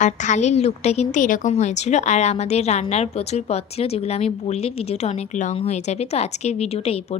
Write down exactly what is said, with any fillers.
আর থালির লুকটা কিন্তু এরকম হয়েছিল। আর আমাদের রান্নার প্রচুর পদ ছিল যেগুলো আমি বললে ভিডিওটা অনেক লং হয়ে যাবে। তো আজকের ভিডিওটা এই